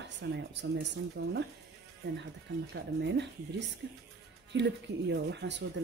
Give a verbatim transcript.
san u samaysan doona tan hadda kan marka dhameeyna bariiska hilibki iyo waxaan soo